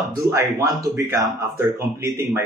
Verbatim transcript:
do I want to become after completing my